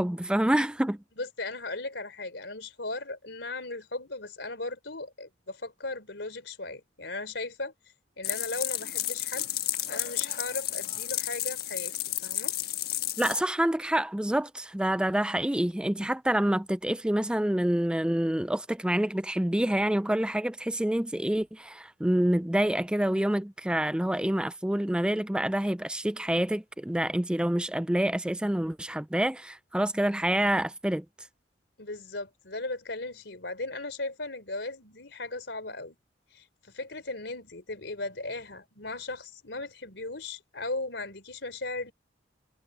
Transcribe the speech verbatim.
حب، فاهمة؟ بصي انا هقول لك على حاجه، انا مش حوار ان أنا اعمل الحب، بس انا برضو بفكر بلوجيك شويه. يعني انا شايفه ان انا لو ما بحبش حد، انا مش هعرف اديله حاجه في حياتي، فاهمه؟ لا صح، عندك حق بالظبط. ده ده ده حقيقي. انت حتى لما بتتقفلي مثلا من من اختك مع انك بتحبيها يعني وكل حاجه، بتحسي ان انت ايه، متضايقه كده ويومك آه، اللي هو ايه مقفول. ما بالك بقى ده هيبقى شريك حياتك، ده انت لو مش قابلاه اساسا ومش حباه، خلاص كده الحياه قفلت. بالظبط، ده اللي بتكلم فيه. وبعدين انا شايفه ان الجواز دي حاجه صعبه قوي، ففكره ان انتي تبقي بادئاها مع شخص ما بتحبيهوش او ما عندكيش مشاعر